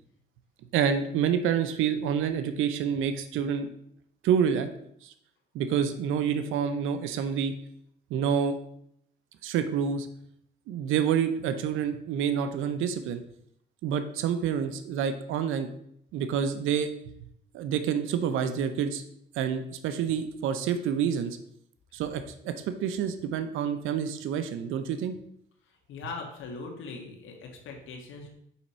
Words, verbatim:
And many parents feel online education makes children too relaxed because no uniform, no assembly, no strict rules. They worry uh, children may not learn discipline. But some parents like online because they they can supervise their kids, and especially for safety reasons. So ex- expectations depend on family situation, don't you think? Yeah, absolutely. E- Expectations